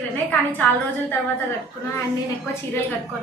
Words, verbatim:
కానీ చాలా రోజుల తర్వాత కట్టుకున్నా అండ్ నేను ఎక్కువ చీరలు కట్టుకోను